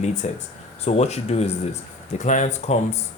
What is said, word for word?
latex. So what you do is this: the client comes